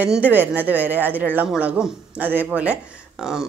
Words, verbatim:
വെന്ത് വരുന്നത് വരെ അതിലുള്ള മുളകും അതേപോലെ